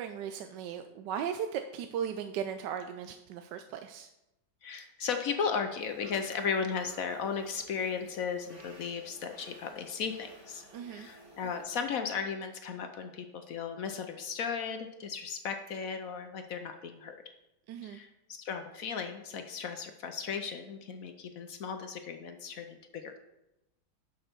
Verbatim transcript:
Recently, why is it that people even get into arguments in the first place? So people argue because everyone has their own experiences and beliefs that shape how they see things. Hmm. Uh, sometimes arguments come up when people feel misunderstood, disrespected, or like they're not being heard. Hmm. Strong feelings like stress or frustration can make even small disagreements turn into bigger.